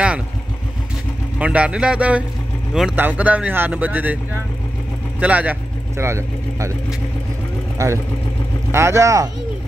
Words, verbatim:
ਹੁਣ ਡਰ ਨਹੀਂ ਲੱਗਦਾ ਓਏ ਹੁਣ ਤਲਕਦਾ ਵੀ ਨਹੀਂ ਹਾਰਨ ਵੱਜੇ ਦੇ ਚਲ ਆ ਜਾ ਚਲ ਆ ਜਾ ਆ ਜਾ ਆ ਜਾ ਆ ਜਾ